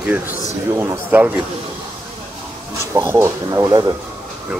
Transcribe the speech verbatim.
יש סיור נוסטלגי, משפחות, ימי הולדת.